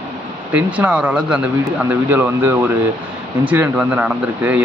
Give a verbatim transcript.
Tension ஆகிற அளவுக்கு அந்த வீடியோ அந்த வீடியோவில் வந்து ஒரு இன்சிடெண்ட் வந்து நடந்திருக்கு.